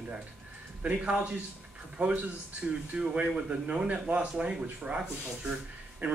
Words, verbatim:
Act. Then Ecology proposes to do away with the no net loss language for aquaculture